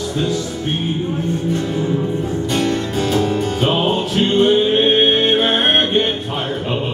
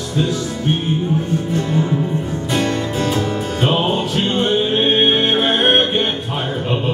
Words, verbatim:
This field. Don't you ever get tired of